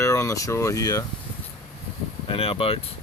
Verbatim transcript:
We're on the shore here and our boat